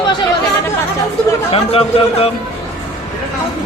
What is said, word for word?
Come, come, come, come.